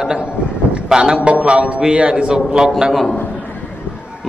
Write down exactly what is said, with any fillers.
bạn đang bọc lòng vì ai đi sụp lọc năng